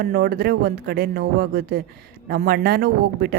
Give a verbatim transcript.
ನೋಡಿದ್ರೆ ಒಂದು ಕಡೆ ನೋವಾಗುತ್ತೆ. ನಮ್ಮ ಅಣ್ಣನೂ ಹೋಗ್ಬಿಟ್ಟ.